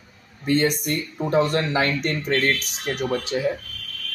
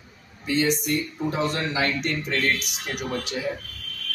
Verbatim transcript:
BSc दो हज़ार उन्नीस क्रेडिट्स के जो बच्चे हैं